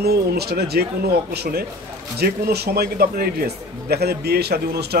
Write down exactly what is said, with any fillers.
কোনো অনুষ্ঠানে যে কোনো অকেশনে যে কোনো সময় কিন্তু আপনার এই ড্রেস দেখা যায় বিয়ে শাদী অনুষ্ঠান